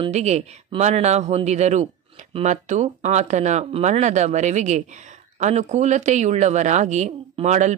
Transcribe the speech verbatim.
ಯೇಸುವಿನೊಂದಿಗೆ ಮರಣ ಹೊಂದಿದರು ಮತ್ತು ಆತನ ಮರಣದ ವರೆವಿಗೆ ಅನುಕೂಲತೆಯುಳ್ಳವರಾಗಿ ಮಾಡಲ್